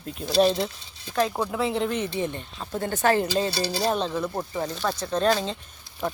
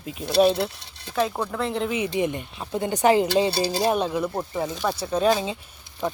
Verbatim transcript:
പിടിപ്പിക്കും. അതായത് ഈ കൈക്കോട്ടിന് ഭയങ്കര വീതിയല്ലേ, അപ്പോൾ ഇതിൻ്റെ സൈഡിൽ ഏതെങ്കിലും ഇളകൾ പൊട്ടുക, അല്ലെങ്കിൽ പച്ചക്കറി ആണെങ്കിൽ